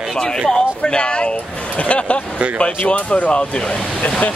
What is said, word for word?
Did you fall for no. that? But if you want a photo, I'll do it.